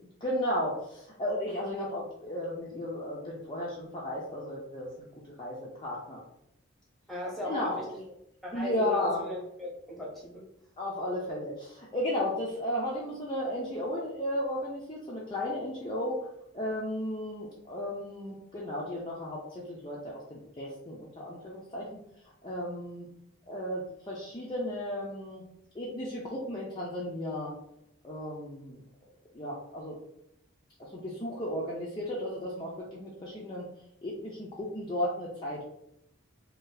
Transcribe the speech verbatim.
Genau. Äh, und ich also, ich habe auch, äh, mit ihr äh, bin vorher schon verreist, also wir sind gute Reisepartner. Ja, ist ja auch immer Genau. wichtig, Reisen Ja. kompatibel. Auf alle Fälle. Äh, genau, das äh, hat eben so eine N G O äh, organisiert, so eine kleine N G O. Ähm, ähm, genau, die hat nachher hauptsächlich Leute aus dem Westen unter Anführungszeichen, ähm, äh, verschiedene ähm, ethnische Gruppen in Tansania, ähm, ja, also also Besuche organisiert hat, also dass man auch wirklich mit verschiedenen ethnischen Gruppen dort eine Zeit